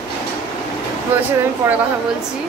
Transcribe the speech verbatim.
তোমাদের সাথে আমি পরে কথা বলছি।